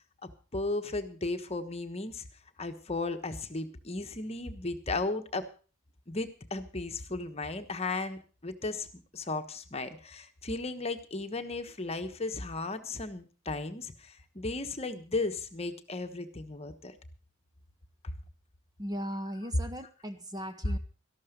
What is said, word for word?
A perfect day for me means I fall asleep easily without a with a peaceful mind and with a s- soft smile, feeling like even if life is hard sometimes, days like this make everything worth it. Yeah, you said that exactly.